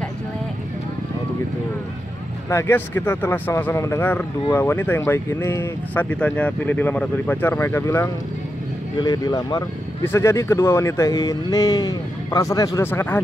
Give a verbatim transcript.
Gak jelek gitu. Oh begitu. Nah guys, kita telah sama-sama mendengar dua wanita yang baik ini saat ditanya pilih dilamar atau dipacar, mereka bilang pilih dilamar. Bisa jadi kedua wanita ini perasaannya sudah sangat hancur.